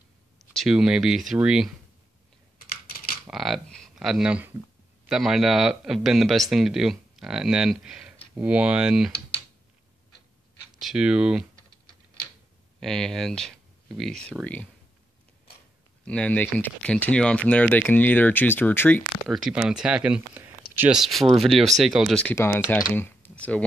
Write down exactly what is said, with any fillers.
two, maybe three. I, I don't know. That might not have been the best thing to do. And then one, two, and maybe three. And then they can continue on from there. They can either choose to retreat or keep on attacking. Just for video's sake, I'll just keep on attacking. So